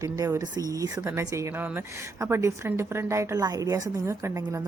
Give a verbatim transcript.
ിൻ്റെ ഒരു സീരീസ് തന്നെ ചെയ്യണമെന്ന്. അപ്പോൾ ഡിഫറെൻറ്റ് ഡിഫറെൻ്റ് ആയിട്ടുള്ള ഐഡിയാസ് നിങ്ങൾക്ക് ഉണ്ടെങ്കിൽ ഒന്ന്